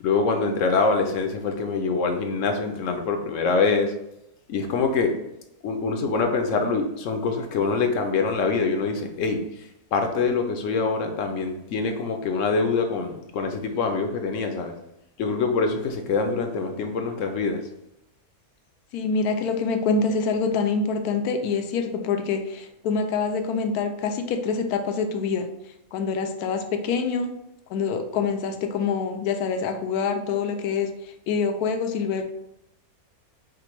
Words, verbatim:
Luego cuando entré a la adolescencia fue el que me llevó al gimnasio a entrenar por primera vez. Y es como que un- uno se pone a pensarlo y son cosas que a uno le cambiaron la vida y uno dice, hey, parte de lo que soy ahora también tiene como que una deuda con, con ese tipo de amigos que tenía, ¿sabes? Yo creo que por eso es que se quedan durante más tiempo en nuestras vidas. Sí, mira que lo que me cuentas es algo tan importante y es cierto porque tú me acabas de comentar casi que tres etapas de tu vida. Cuando eras, estabas pequeño, cuando comenzaste como, ya sabes, a jugar todo lo que es videojuegos y luego